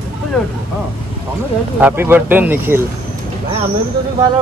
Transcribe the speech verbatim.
Happy birthday Nikhil.